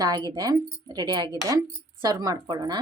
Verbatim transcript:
ಆಗಿದೆ, ರೆಡಿ ಆಗಿದೆ. ಸರ್ವ್ ಮಾಡ್ಕೊಳ್ಳೋಣ.